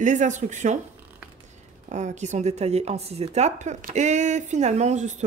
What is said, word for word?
les instructions euh, qui sont détaillées en six étapes. Et finalement, justement,